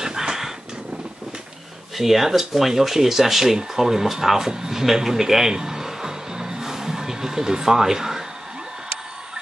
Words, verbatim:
So yeah, at this point Yoshi is actually probably the most powerful member in the game. He can do five.